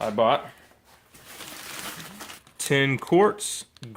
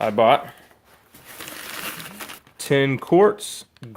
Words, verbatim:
I bought ten quarts